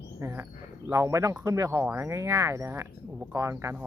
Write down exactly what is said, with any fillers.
นะฮะเราไม่ต้องขึ้นไปห่อนะง่ายๆนะฮะอุปกรณ์การห่อ